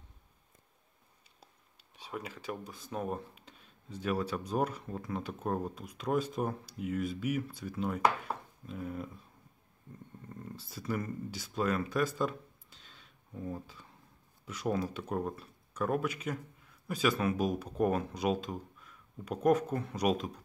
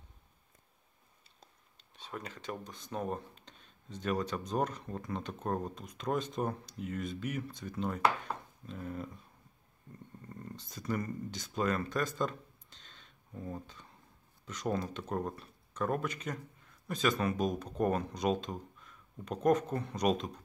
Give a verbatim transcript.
Сегодня хотел бы снова сделать обзор вот на такое вот устройство ю эс би цветной э, с цветным дисплеем тестер. Вот. Пришел он в такой вот коробочке. Ну, естественно, он был упакован в желтую упаковку, желтую